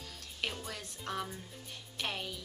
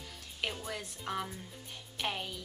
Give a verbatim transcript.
It was um, a